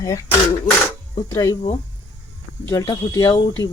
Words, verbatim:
একটু উতরাইব, জলটা ফুটিয়াও উঠিব।